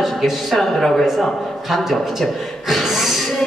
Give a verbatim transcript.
쉽게 수사람들하고 해서 감정, 그쵸?